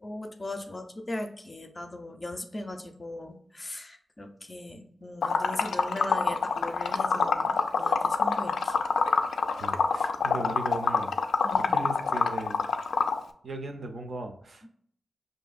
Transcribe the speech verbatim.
오, 좋아, 좋아. 초대할게. 나도 연습해가지고, 그렇게, 뭔가 능수능란하게 딱 요리를 해서 너한테 선보일게. 음. 근데 우리가 오늘 응, 버킷리스트 이야기했는데 뭔가